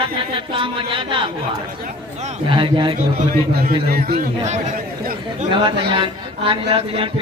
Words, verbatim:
Jahat-jahat yang putih pasir laut ini. Gawat tanya, anda